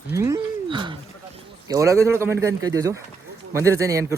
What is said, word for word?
કેવો લાગ્યો થોડો કમેન્ટ કરીને કહી દેજો. મંદિર જઈને એન્ડ